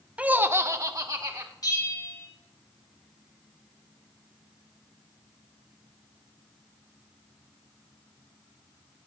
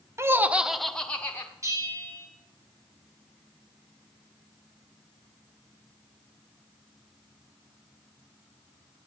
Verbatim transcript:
(no speech)